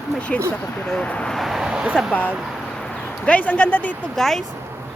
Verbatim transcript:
May shades ako pero nasa bag. Guys, ang ganda dito guys.